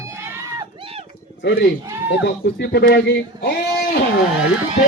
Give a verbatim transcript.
ನೋಡಿ ಒಬ್ಬ ಕುಸ್ತಿಪಟುವಾಗಿ